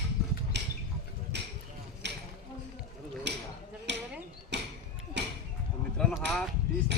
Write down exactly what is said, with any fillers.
मित्रांनो हा तीस